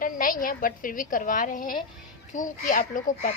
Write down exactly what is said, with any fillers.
नहीं है बट फिर भी करवा रहे हैं क्योंकि आप लोग को पता